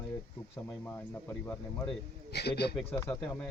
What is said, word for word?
ટૂંક સમયમાં એમના પરિવારને મળે એ જ અપેક્ષા સાથે અમે